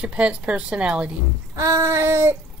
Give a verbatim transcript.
Your pet's personality. Uh,